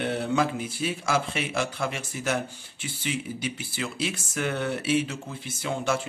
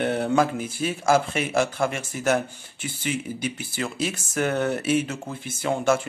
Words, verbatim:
euh, magnétique. Après, à travers ces dalles, tu suis d'épaisseur X euh, et de coefficient d'attachement